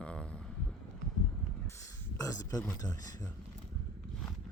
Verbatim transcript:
Uh, that's the pegmatites, yeah.